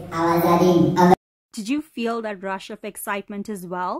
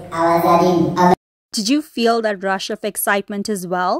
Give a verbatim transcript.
Did you feel that rush of excitement as well?